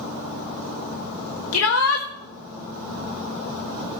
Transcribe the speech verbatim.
Get off!